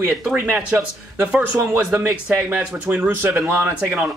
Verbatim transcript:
We had three matchups. The first one was the mixed tag match between Rusev and Lana taking on